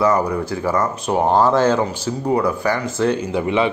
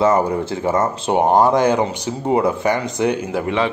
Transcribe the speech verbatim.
தான் அவர் வச்சுருக்காராம். ஸோ ஆறாயிரம் சிம்புவோட ஃபேன்ஸு இந்த விழா